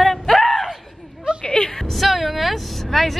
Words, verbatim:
Oké. Okay. Zo jongens, wij